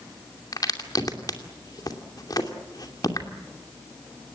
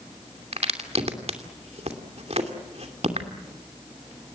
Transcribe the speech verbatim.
(no speech)